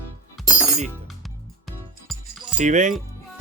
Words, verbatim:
Y listo. Si ven